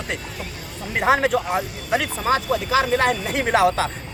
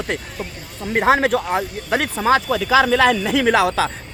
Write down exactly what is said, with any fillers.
तो संविधान में जो दलित समाज को अधिकार मिला है नहीं मिला होता।